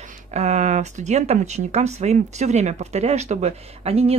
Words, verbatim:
студентам, ученикам своим все время повторяю, чтобы они не